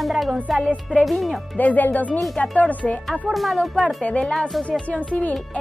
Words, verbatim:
Alejandra González Treviño. Desde el dos mil catorce ha formado parte de la asociación civil